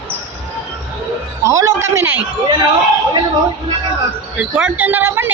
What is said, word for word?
Mahulog kami na eh. Quarter na naman eh.